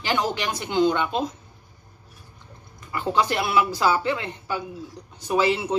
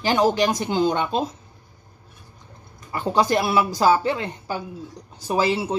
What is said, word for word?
Yan, okay ang sikmura ko. Ako kasi ang magsapir eh. Pag suwayin ko